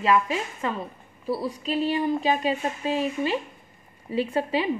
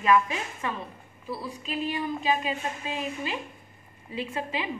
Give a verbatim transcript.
या फिर समूह। तो उसके लिए हम क्या कह सकते हैं, इसमें लिख सकते हैं